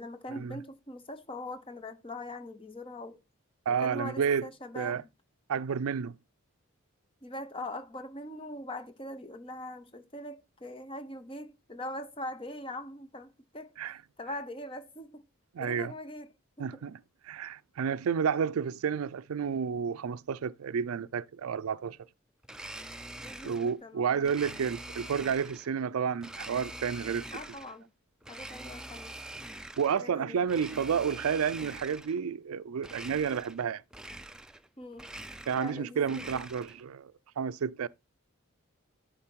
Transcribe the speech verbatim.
لما كانت مم. بنته في المستشفى وهو كان رايح لها يعني بيزورها و... اه وكان هو لما لسه بقت شباب. آه، اكبر منه. دي بقت اه اكبر منه، وبعد كده بيقول لها مش قلت لك هاجي وجيت؟ لا بس بعد ايه يا عم انت بتتك، انت بعد ايه بس يا ريتك ايوه. ما جيت. انا الفيلم ده حضرته في السينما في ألفين وخمستاشر تقريبا انا فاكر، او أربعتاشر. لذيذ و... كان وعايز اقول لك ال- الفرجه عليه في السينما طبعا حوار تاني غير اه التلفزيون. طبعا حاجة تانية خالص. حاجة واصلا افلام تانية. الفضاء والخيال العلمي والحاجات دي آه، اجنبي انا بحبها يعني. مم. يعني ما لا عنديش مشكله، لذيذ ممكن جدا. احضر آه، خمس ست